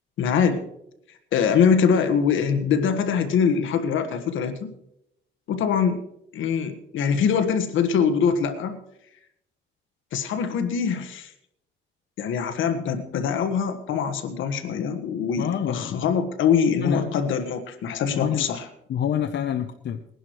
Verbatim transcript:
معاه. آه، امريكا بقى و- ده, ده فتح الدين الحرب العراق بتاع ألفين وثلاثة. وطبعا مم، يعني في دول تانية استفادت شويه ودول لا. بس حرب الكويت دي يعني فاهم ب- بدأوها طمع صدام شويه، اه. وغلط قوي ان هو انا قدر الموقف، ما حسبش ما الموقف انا صح. ما هو انا فعلا كنت